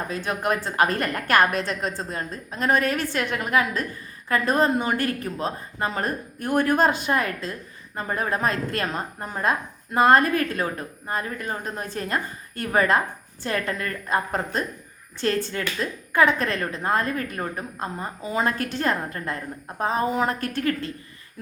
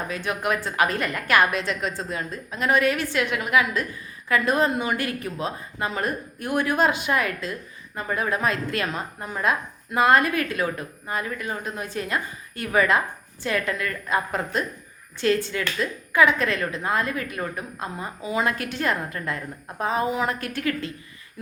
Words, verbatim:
ക്യാബേജൊക്കെ വെച്ചത് അവയിലല്ല ക്യാബേജൊക്കെ വെച്ചത് കണ്ട് അങ്ങനെ ഒരേ വിശേഷങ്ങൾ കണ്ട് കണ്ടു വന്നുകൊണ്ടിരിക്കുമ്പോൾ നമ്മൾ ഈ ഒരു വർഷമായിട്ട് നമ്മുടെ ഇവിടെ മൈത്രി അമ്മ നമ്മുടെ നാല് വീട്ടിലോട്ടും നാല് വീട്ടിലോട്ടെന്ന് വെച്ച് കഴിഞ്ഞാൽ ഇവിടെ ചേട്ടൻ്റെ അപ്പുറത്ത് ചേച്ചിയുടെ അടുത്ത് കടക്കരയിലോട്ട് നാല് വീട്ടിലോട്ടും അമ്മ ഓണക്കിറ്റ് ചേർന്നിട്ടുണ്ടായിരുന്നു. അപ്പോൾ ആ ഓണക്കിറ്റ് കിട്ടി.